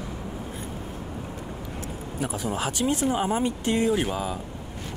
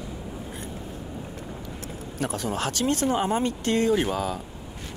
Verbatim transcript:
なんかその蜂蜜の甘みっていうよりは